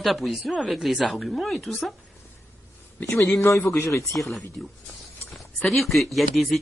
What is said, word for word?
ta position avec les arguments et tout ça. Mais tu me dis non, il faut que je retire la vidéo. C'est-à-dire qu'il y a des